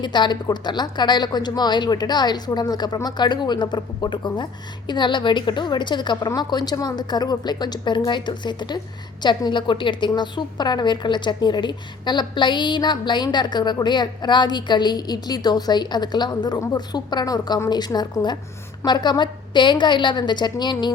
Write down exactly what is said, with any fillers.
தாளிப்பு கொடுத்துடலாம். கடாயில் கொஞ்சமாக ஆயில் விட்டுட்டு ஆயில் சூடானதுக்கப்புறமா கடுகு உளுந்த பருப்பு போட்டுக்கோங்க. இது நல்லா வெடிக்கட்டும். வெடித்ததுக்கப்புறமா கொஞ்சமாக வந்து கருவேப்பிலை கொஞ்சம் பெருங்காயத்தூள் சேர்த்துட்டு சட்னியில் கொட்டி எடுத்திங்கன்னா சூப்பரான வேர்க்கடலை சட்னி ரெடி. நல்லா ப்ளைனாக பிளைண்டாக இருக்கக்கூடிய ராகி களி, இட்லி, தோசை அதுக்கெல்லாம் வந்து ரொம்ப சூப்பரான ஒரு காம்பினேஷனாக இருக்குங்க. மறக்காமல் தேங்காய் இல்லாத இந்த சட்னியை நீங்கள்